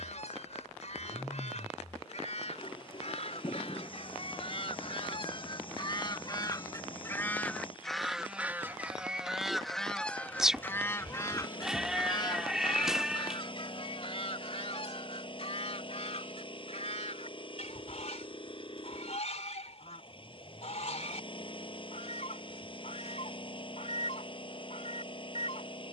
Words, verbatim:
(no speech)